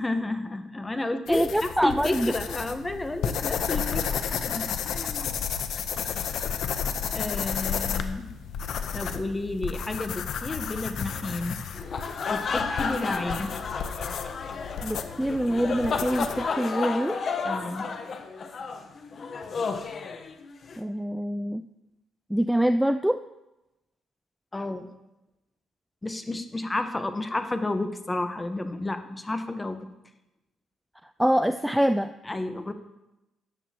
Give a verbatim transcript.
انا قلت هي لك نفس تنفع برضه. الفكره، عماله اقول لك نفس الفكره. آه، طب قولي لي حاجه بتطير بلا جناحين وبتبكي بلا عين. بتطير من غير جناحين وبتبكي من غير عين. اه آه، دي جماد برضو. اه مش مش مش عارفه مش عارفه اجاوبك الصراحه يا جماعة. لا مش عارفه اجاوبك. اه السحابة. ايوه